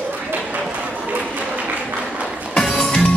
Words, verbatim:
(no speech)